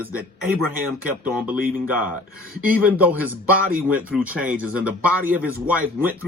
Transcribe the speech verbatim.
that Abraham kept on believing God. Even though his body went through changes and the body of his wife went through